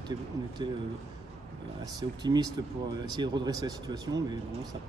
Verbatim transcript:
On était, on était euh, assez optimiste pour essayer de redresser la situation, mais bon, ça n'a